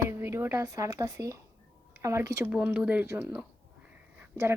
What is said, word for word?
এই ভিডিওটা ছাড়তাছি আমার কিছু বন্ধুদের জন্য যারা